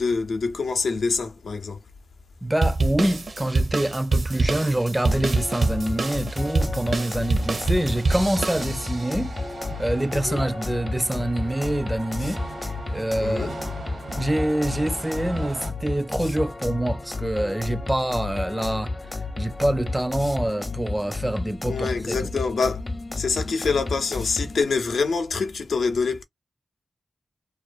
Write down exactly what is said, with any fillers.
de, de, de commencer le dessin, par exemple? Bah oui, quand j'étais un peu plus jeune, je regardais les dessins animés et tout pendant mes années de lycée. J'ai commencé à dessiner euh, les personnages de dessins animés et d'animés. Euh, j'ai, j'ai essayé, mais c'était trop dur pour moi parce que j'ai pas euh, la, j'ai pas le talent euh, pour euh, faire des beaux portraits. Ouais, exactement. Bah, c'est ça qui fait la patience. Si t'aimais vraiment le truc, tu t'aurais donné